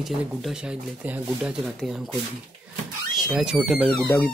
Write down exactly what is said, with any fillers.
नीचे से गुड्डा शायद लेते हैं, गुड्डा चलाते हैं हम खुद भी, शायद छोटे बड़े गुड्डा भी